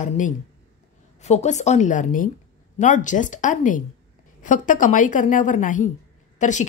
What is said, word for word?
Earning. Focus on learning, not just earning. फक्त कमाई करण्यावर नाही, तर शिक्षण